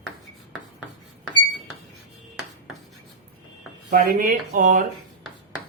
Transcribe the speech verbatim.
परिमेय और